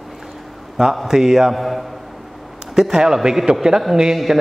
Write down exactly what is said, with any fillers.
Đó, thì uh, tiếp theo là vì cái trục trái đất nghiêng cho nên